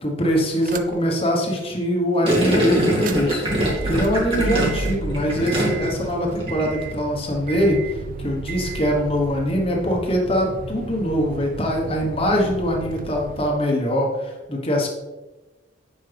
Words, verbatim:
tu precisa começar a assistir o anime dele. Ele é um anime já antigo, mas esse, essa nova temporada que tá lançando dele, que eu disse que era um novo anime, é porque tá tudo novo, véio. Tá, a imagem do anime tá, tá melhor do que as